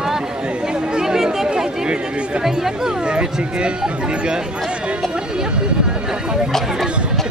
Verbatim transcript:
Jibi देखै jibi देखै भैया को एवे छिके दिगर